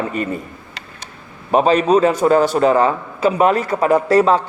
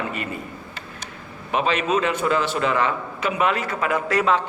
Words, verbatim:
ini. Bapak, Ibu, dan saudara-saudara, kembali kepada tema